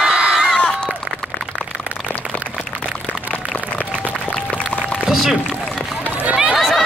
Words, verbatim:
撤収。